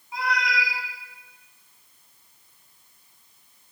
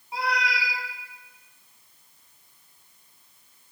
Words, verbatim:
(no speech)